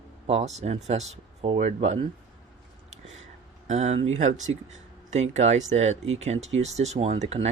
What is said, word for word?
pause and fast forward button. Um, you have to think, guys, that you can't use this one, the connect